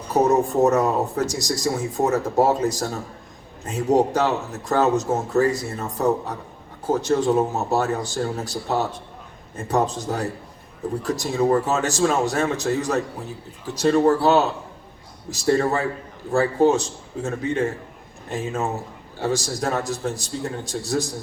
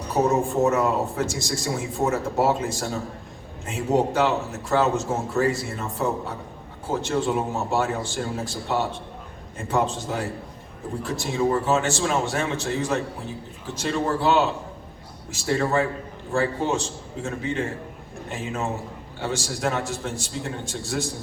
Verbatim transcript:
Cotto fought, uh, fifteen sixteen when he fought at the Barclays Center, and he walked out, and the crowd was going crazy, and I felt, I, I caught chills all over my body. I was sitting next to Pops, and Pops was like, if we continue to work hard, this is when I was amateur, he was like, when you, if you continue to work hard, we stay the right, right course, we're gonna be there. And you know, ever since then, I've just been speaking into existence.